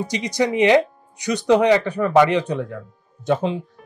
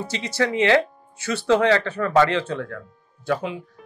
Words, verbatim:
চিকিৎসা নিয়ে সুস্থ হয়ে একটা সময় বাড়িও চলে যান। যখন